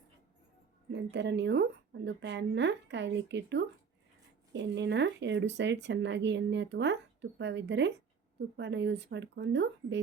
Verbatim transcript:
ನಂತರ ನೀವು ಒಂದು ಪ್ಯಾನ್ನ ಕಾಯಲಿಕ್ಕಿಟ್ಟು ಎಣ್ಣೆನ ಎರಡು ಸೈಡ್ ಚೆನ್ನಾಗಿ ಎಣ್ಣೆ ಅಥವಾ ತುಪ್ಪವಿದ್ದರೆ ತುಪ್ಪನ ಯೂಸ್ ಮಾಡಿಕೊಂಡು